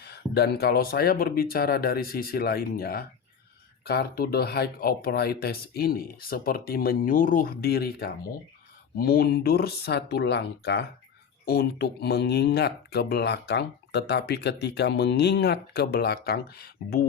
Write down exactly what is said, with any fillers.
Dan kalau saya berbicara dari sisi lainnya, kartu The High of Priestess ini seperti menyuruh diri kamu mundur satu langkah untuk mengingat ke belakang, tetapi ketika mengingat ke belakang,